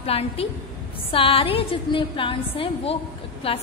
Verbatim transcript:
planting, सारे जितने plants हैं वो क्लास